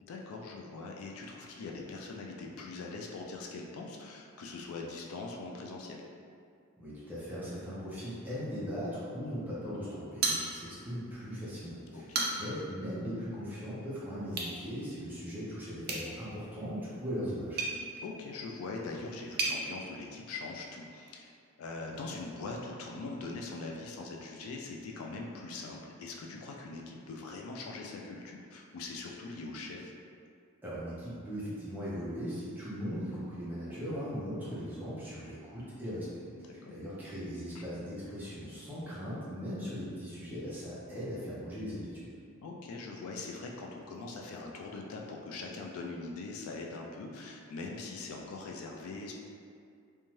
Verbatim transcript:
D'accord, je vois. Et tu trouves qu'il y a des personnalités plus à l'aise pour dire ce qu'elles pensent, que ce soit à distance ou en présentiel? Oui, tout à fait. Certains profils aiment débattre ou n'ont pas peur de se tromper, donc ils s'expriment plus facilement. Ok. Mais même les plus confiants peuvent quand même hésiter si le sujet touche à des valeurs importantes ou à leurs images. Ok, je vois. Et d'ailleurs, j'ai vu que l'ambiance de l'équipe change tout. Euh, dans une boîte où tout le monde donnait son avis sans être jugé, c'était quand même plus simple. Est-ce que tu crois qu'une équipe peut vraiment changer sa culture? Ou c'est surtout lié au chef? Alors, une équipe peut effectivement évoluer si tout le monde, y compris les managers, hein, montre l'exemple sur l'écoute et le respect. D'accord. D'ailleurs, créer des espaces d'expression sans crainte, même sur des petits sujets, bah, ça aide à faire bouger les habitudes. Ok, je vois. Et c'est vrai que quand on commence à faire un tour de table pour que chacun donne une idée, ça aide un peu, même si c'est encore réservé